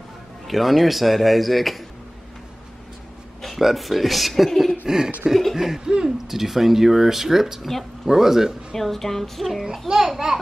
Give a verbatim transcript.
Get on your side, Isaac. That face. Did you find your script? Yep. Where was it? It was downstairs.